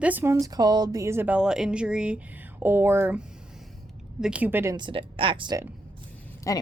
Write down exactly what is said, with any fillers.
this one's called the Isabella injury or the Cupid incident accident. Anyway,